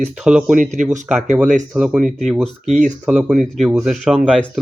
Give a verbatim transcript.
স্থলকোণী ত্রিভুজ কাকে বলে? স্থলকোণী ত্রিভুজ কি? স্থলকোণী ত্রিভুজের সংজ্ঞা।